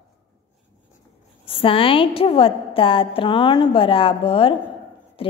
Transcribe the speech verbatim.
साठ वत्ता त्रण बराबर